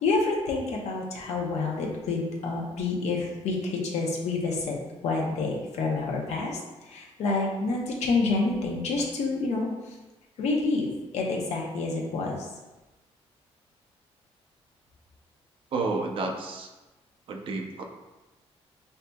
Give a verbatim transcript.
You ever think about how wild it would uh, be if we could just revisit one day from our past? Like, not to change anything, just to, you know, relive it exactly as it was. Oh, that's a deep one.